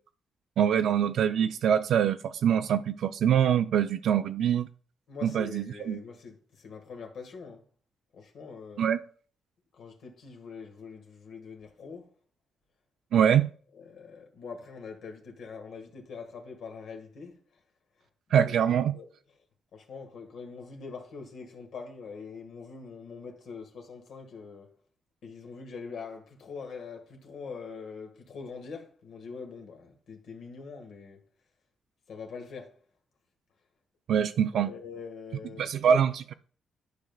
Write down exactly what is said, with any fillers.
En vrai, dans dans ta vie et cetera, de ça, heu, forcément, on s'implique forcément, on passe du temps au rugby, Moi, on passe des c'est heures. moi, c'est c'est ma première passion, hein. Franchement, heu, Ouais, quand j'étais petit, je voulais, je voulais, je voulais devenir pro. ouais. Euh, bon, après, on a, t'as vite été, ra- on a vite été rattrapé par la réalité. Ah, Mais clairement. euh, franchement, quand, quand ils m'ont vu débarquer aux sélections de Paris, là, et ils m'ont vu mon, mon mètre soixante-cinq, euh, et ils ont vu que j'allais ah, plus trop, arrê- plus trop, euh, plus trop grandir, ils m'ont dit, ouais, bon, bah, t'es, t'es mignon, mais ça va pas le faire. Ouais, je comprends. Euh, Passé par là sinon, un petit peu.